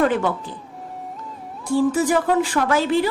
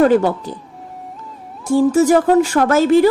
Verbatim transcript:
ধরে বকে। কিন্তু যখন সবাই বিরোধ